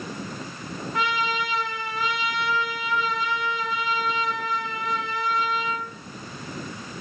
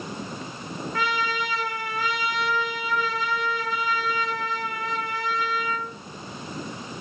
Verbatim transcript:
(no speech)